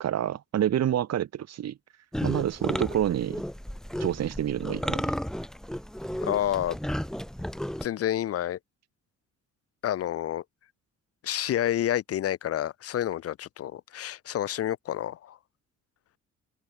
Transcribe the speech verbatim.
から、まあ、レベルも分かれてるし、まあ、まずそういうところに挑戦してみるのもいいかな。ああ、全然今、あのー、試合相手いないから、そういうのもじゃあちょっと探してみようかな。